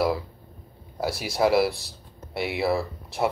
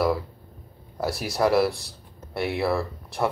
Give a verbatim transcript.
uh, as he's had a, a uh, tough